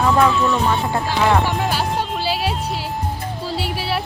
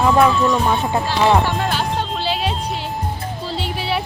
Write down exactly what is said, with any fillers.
আবার হলো মাথাটা খারাপ। আমরা রাস্তা ভুলে গেছি, কোন দিক দিয়ে